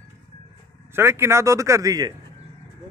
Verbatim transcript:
Sir कितना दुध कर दीजिए।